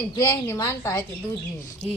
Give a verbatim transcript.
જયની માનતા હતી દૂધની ઘી